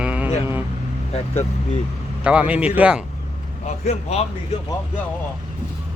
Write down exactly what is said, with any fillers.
เนี่ยแต่จะดีแต่ว่าไม่มีเครื่องอ๋อเครื่องพร้อมมีเครื่องพร้อมเครื่องเอาออก